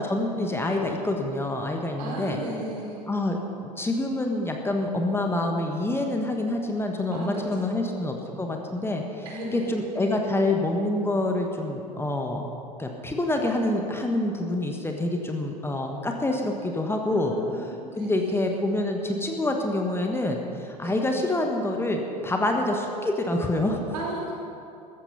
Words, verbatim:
저는 이제 아이가 있거든요. 아이가 있는데 아 지금은 약간 엄마 마음을 이해는 하긴 하지만 저는 엄마처럼은 할 수는 없을 것 같은데 이게 좀 애가 잘 먹는 거를 좀 어 그러니까 피곤하게 하는 하는 부분이 있어요. 되게 좀 어 까탈스럽기도 하고 근데 이렇게 보면은 제 친구 같은 경우에는 아이가 싫어하는 거를 밥 안에다 숨기더라고요.